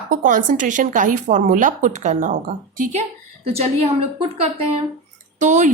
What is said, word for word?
आपको कॉन्सेंट्रेशन का ही formula put करना होगा। ठीक है, तो चलिए हम लोग पुट करते हैं। तो